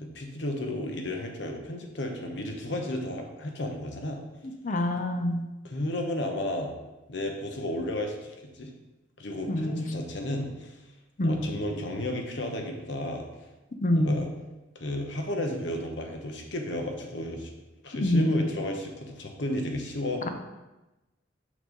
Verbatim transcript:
피디로도 일을 할 줄 알고 편집도 할 줄 알고 일을 두 가지를 다 할 줄 아는 거잖아. 아, 그러면 아마 내 보수가 올라갈 수도 있겠지. 그리고 편집 음, 자체는 뭐 음, 전문 경력이 필요하다기보다 음, 뭔가 그 학원에서 배우던 거 해도 쉽게 배워가지고 그 음. 실무에 들어갈 수 있거든. 접근이 되게 쉬워. 아,